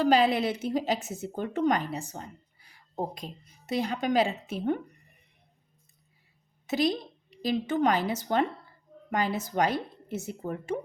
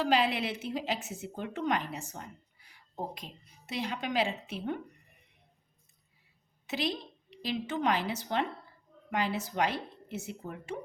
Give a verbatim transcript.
तो मैं ले लेती हूँ x is equal to minus one. Okay, तो यहाँ पे मैं रखती हूँ three into minus one minus Y is equal to